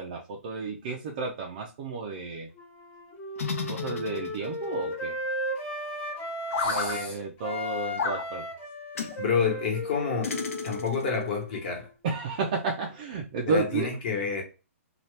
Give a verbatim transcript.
la foto, ¿y qué se trata? ¿Más como de cosas del tiempo o qué? O de todo en todas partes. Bro, es como, tampoco te la puedo explicar. Entonces, la tienes que ver.